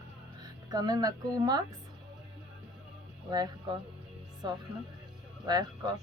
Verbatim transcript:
Тканина Coolmax легко сохне, легко